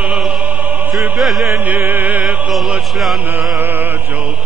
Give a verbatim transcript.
Kübeleni kılıçlanacak.